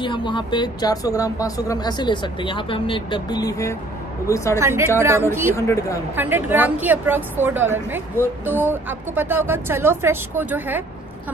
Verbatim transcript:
हम वहाँ पे चार सौ ग्राम पाँच सौ ग्राम ऐसे ले सकते हैं। यहाँ पे हमने एक डब्बी ली है वो साढ़े तीन चार डॉलर की, हंड्रेड ग्राम हंड्रेड ग्राम की अप्रोक्स फोर डॉलर में। वो तो आपको पता होगा चलो फ्रेश को जो है